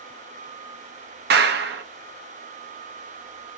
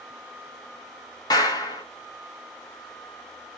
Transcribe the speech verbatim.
(no speech)